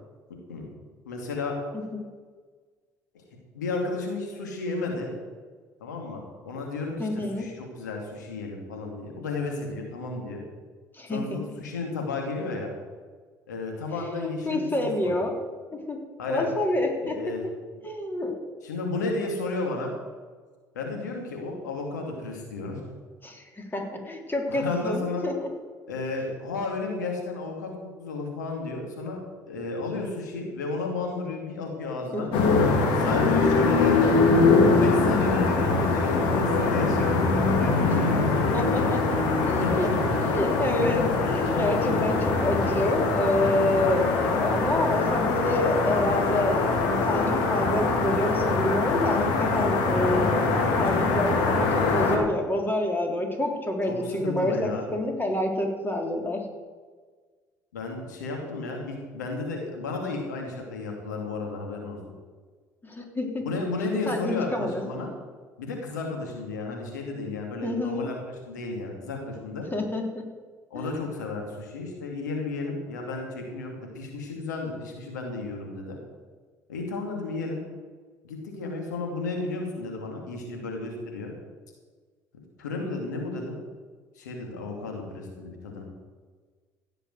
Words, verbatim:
Mesela bir arkadaşım hiç sushi yemedi. Tamam mı? Ona diyorum ki Hı işte hı. sushi çok güzel, sushi yiyelim falan diye. O da heves ediyor, tamam diyor. Sonrasında sushi'nin tabağı geliyor ya. E, tabağında yeşil Hiç bir sos var. sevmiyor. Ha, Aynen. tabii. E, şimdi bu ne diye soruyor bana. Ben de diyorum ki o avokado püresi diyorum. Çok Ondan kötüsün. sonra e, ha öyle mi gerçekten avokado çok güzel olur falan diyor. Sonra e, alıyor sushi'yi ve ona bandırıyor, bir atıyor ağzına. Sadece şöyle değil de beş saniye önce gittiğim kafasında yaşıyorum falan diyor. Evet, gerçekten çok acı. Eee, ama tabii herhalde sen çok fazla seviyorsun bilmiyorum da hakikaten eee sağlıklı bozar ya, bozar yani. O çok çok Çok acı çünkü sıkıntılı bağırsak ya. sistemini felaketsiz halleder. Ben şey yaptım ya. İlk, bende de bana da ilk aynı şakayı yaptılar bu arada, haberin olsun. Bu ne bu ne diye Sen soruyor arkadaşım intikamını. bana. Bir de kız arkadaşımdı yani. Hani şey de değil yani. Hı Böyle normal hı. arkadaşım değil yani. Kız arkadaşımdı. O da çok sever sushi. İşte yiyelim yiyelim. Ya ben çekiniyorum. E, pişmişi güzeldir. Pişmişi ben de yiyorum dedi. E, İyi tamam dedim, yiyelim. Gittik yemeğe, sonra bu ne biliyor musun dedi bana. Yeşili böyle gösteriyor. Püre mi dedi, ne bu dedim. Şey dedi, avokado püresi dedi, bir tadına.